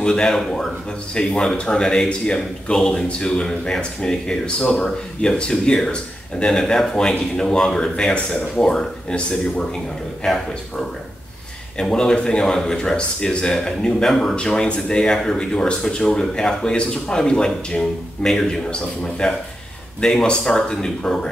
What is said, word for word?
With that award, let's say you wanted to turn that A T M Gold into an Advanced Communicator Silver, you have two years. And then at that point, you can no longer advance that award, and instead you're working under the Pathways program. And one other thing I wanted to address is that a new member joins the day after we do our switch over to the Pathways, which will probably be like June, May or June or something like that. They must start the new program.